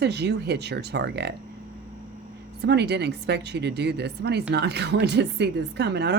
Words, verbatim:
Did you hit your target? Somebody didn't expect you to do this. Somebody's not going to see this coming. I don't